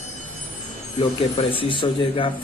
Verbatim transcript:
Lo que preciso llega